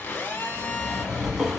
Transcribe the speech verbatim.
(no speech)